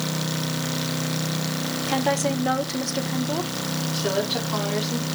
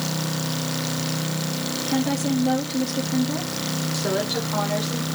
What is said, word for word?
Can't I say no to Mister Pringle? Still up to Paul Anderson.